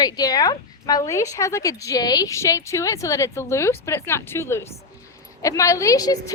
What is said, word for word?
Straight down. My leash has like a J shape to it so that it's loose, but it's not too loose. If my leash is too